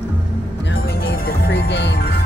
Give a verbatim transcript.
Now we need the free games.